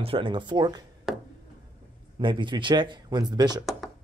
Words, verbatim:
I'm threatening a fork. Knight b three check, wins the bishop.